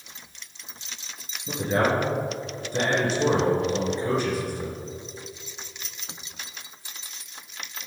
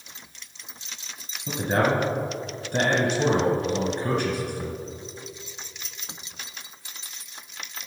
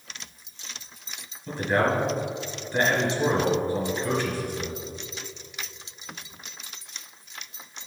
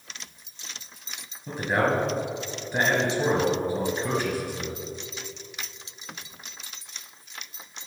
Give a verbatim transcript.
Look at that. That editorial was on the coaching system.